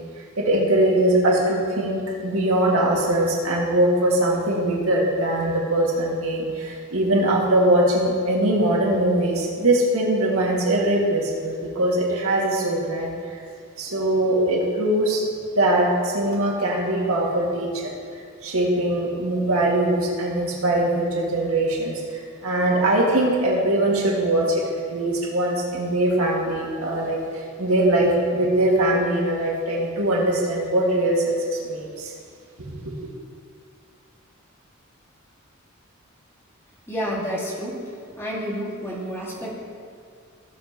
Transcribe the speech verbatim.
It encourages us to think beyond ourselves and work for something bigger than the personal gain. Even after watching any modern movies, this film remains irreplaceable because it has a soul, right? So it proves that cinema can be a powerful teacher, shaping values and inspiring future generations. And I think everyone should watch it at least once in their family, uh, like in their life, with their family in a lifetime to understand what real success means. Yeah, that's true. And you know, one more aspect